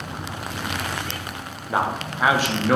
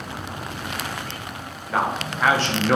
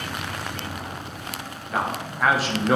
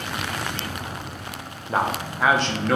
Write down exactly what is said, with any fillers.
Now, as you know,